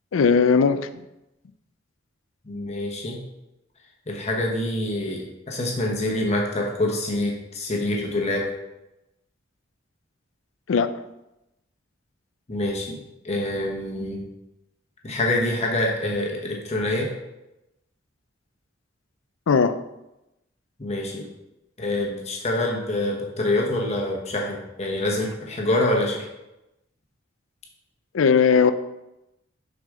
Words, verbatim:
آه، ممكن. ماشي. الحاجة دي أساس منزلي، مكتب، كرسي، سرير، دولاب؟ لا. ماشي. أم... الحاجة دي حاجة آه، إلكترونية؟ اه. ماشي. آه، بتشتغل ببطاريات ولا بشحن؟ يعني لازم حجارة ولا شحن؟ آه،